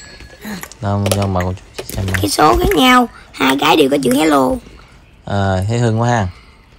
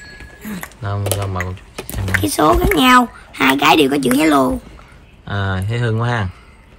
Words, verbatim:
Đâu đâu mà con xem cái số khác nhau, hai cái đều có chữ hello. À, thấy Hưng quá ha.